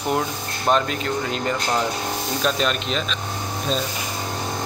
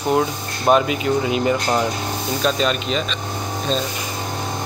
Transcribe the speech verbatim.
Food barbecue रहीम खान इनका तैयार किया है।